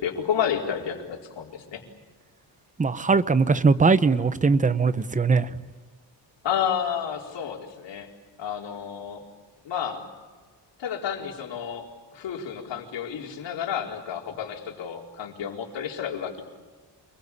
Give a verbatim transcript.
で、ここまで言ったら略奪婚ですね。まあ、はるか昔のバイキングの掟みたいなものですよね。ああ、そうですね。あのーまあ、ただ単にその、夫婦の関係を維持しながら、なんか他の人と関係を持ったりしたら浮気。